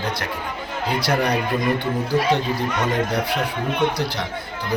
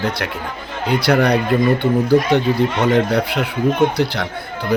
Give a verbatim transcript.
বেচাকেনা। এছাড়া একজন নতুন উদ্যোক্তা যদি ফলের ব্যবসা শুরু করতে চান তবে